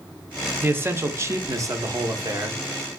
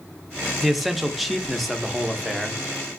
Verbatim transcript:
The essential cheapness of the whole affair